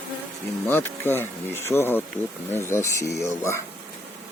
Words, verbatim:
І матка нічого тут не засіяла.